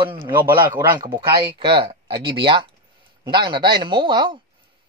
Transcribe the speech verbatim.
ngobrol orang ke bukai ke Agibia, ndang ada ini mau,